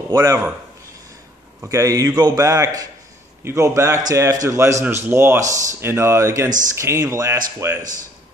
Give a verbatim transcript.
whatever. Okay, you go back, you go back to after Lesnar's loss in uh, against Cain Velasquez.